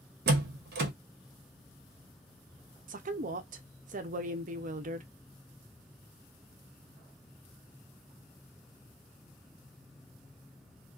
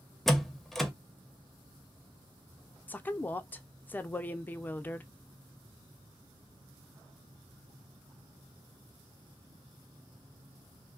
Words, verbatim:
Second what? Said William, bewildered.